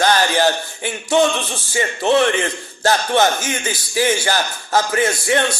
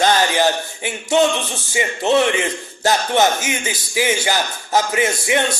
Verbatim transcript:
em todos os setores da tua vida esteja a presença